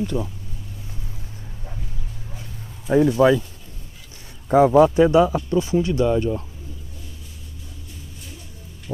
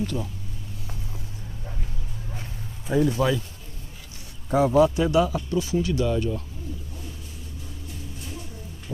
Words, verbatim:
Entrou. Aí ele vai cavar até dar a profundidade, ó.